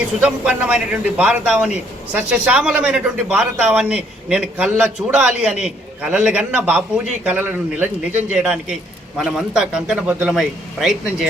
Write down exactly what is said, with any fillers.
సుసంపన్నమైనటువంటి భారతావని, సస్యశ్యామలమైనటువంటి భారతావాన్ని నేను కళ్ళ చూడాలి అని కలలు కన్న బాపూజీ కలలను నిజం చేయడానికి మనమంతా కంకణబద్ధులమై ప్రయత్నం చేయాలి.